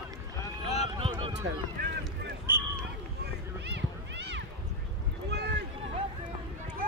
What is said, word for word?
Ten.